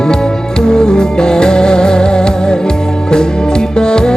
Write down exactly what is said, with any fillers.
คู่กายคนที่บอก